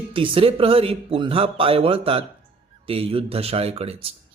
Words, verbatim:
तिसरे प्रहरी पुन्हा पाय वळतात ते युद्धशाळेकडेच.